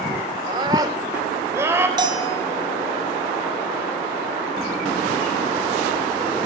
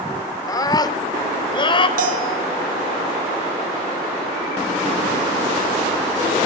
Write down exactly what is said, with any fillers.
(no speech)